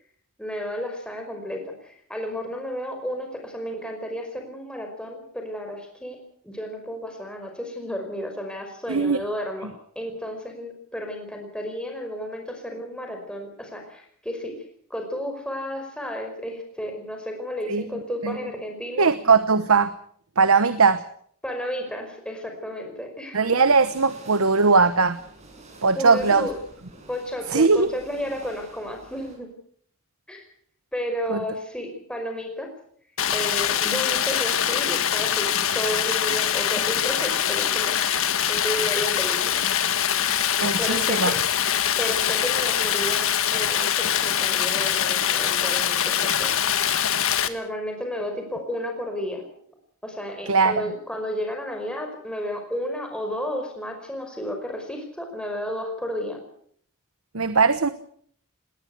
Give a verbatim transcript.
Me veo la saga completa. A lo mejor no me veo uno, o sea, me encantaría hacerme un maratón, pero la verdad es que yo no puedo pasar la noche sin dormir, o sea, me da sueño, me duermo. Entonces, pero me encantaría en algún momento hacerme un maratón, o sea, que sí, cotufas, ¿sabes? Este, no sé cómo le dicen Sí. cotufas en ¿Qué Argentina. es cotufa? Palomitas. Palomitas, exactamente. En realidad le decimos pururú acá. Pochoclos. Pururú, pochoclos, Sí. pochoclos ya lo conozco más. Pero Cotu- sí, palomitas, eh, dulces y así, y estar así todo el día, o sea, yo creo que estaría como un día y medio feliz. Pero sé Muchísimo. que, pero sé que me dormiría en la noche, me encantaría dormir eventualmente, porque normalmente me veo tipo una por día. O sea, eh, Claro. cuando, cuando llega la Navidad me veo una o dos máximo, si veo que resisto, me veo dos por día. Me parece